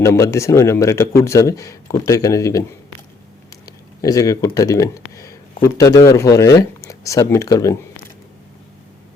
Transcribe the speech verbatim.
Number দিয়েছেন ওই নাম্বারে একটা কোড যাবে, কোডটা এখানে দিবেন, এই জায়গায় কোডটা দিবেন। কোডটা দেওয়ার পরে সাবমিট করবেন।